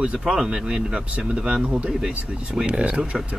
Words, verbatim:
was the problem, and we ended up sitting with the van the whole day, basically, just waiting yeah. for his tow truck to